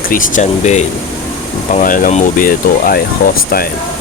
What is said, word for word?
Christian Bale. Ang pangalan ng movie ito ay Hostile.